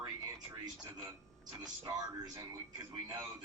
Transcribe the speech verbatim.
injuries to the to the starters, and we because we know